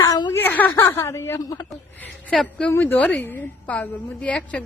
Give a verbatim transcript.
আমাকে আরে আমার সবকে মুই ধরি পাগল মুদি একশো